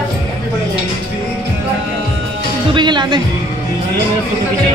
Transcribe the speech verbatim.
Tubig nila ate.